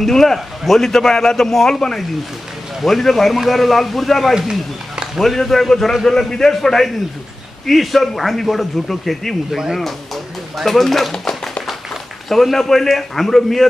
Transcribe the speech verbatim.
दिउँला भोलि तपाईहरुलाई त महल बनाइदिन्छु, भोलि त घरमा गएर लाल पूर्जा राखिदिन्छु, भोलि त तपाईको छोराछोरीलाई विदेश पठाइदिन्छु। यी सब हामीबाट झुटो खेती हुँदैन। सबभन्दा सबभन्दा पहिले हाम्रो मेयर